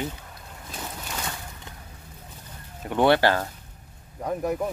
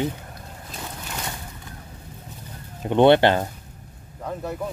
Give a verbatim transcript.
Có đuôi ép à?